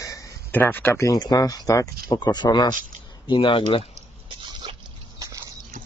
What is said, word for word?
Trawka piękna, tak, pokoszona i nagle